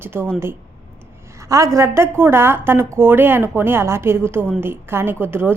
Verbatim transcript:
పెంచుతూ ఉంది. ఆ గ్రద్దకు కూడా తను కోడే అనుకొని అలా పెరుగుతూ ఉంది. కానీ కొద్ది రోజులు